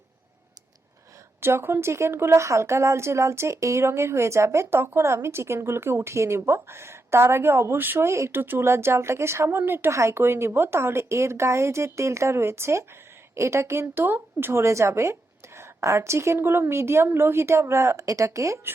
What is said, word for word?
যখন চিকেনগুলো হালকা লালচে লালচে এই রঙের হয়ে যাবে তখন আমি চিকেনগুলোকে উঠিয়ে নিব। তার আগে অবশ্যই একটু চুলার জালটাকে সামান্য একটু হাই করে নিব, তাহলে এর গায়ে যে তেলটা রয়েছে এটা কিন্তু ঝরে যাবে। আর চিকেনগুলো মিডিয়াম লো হিটে আমরা এটাকে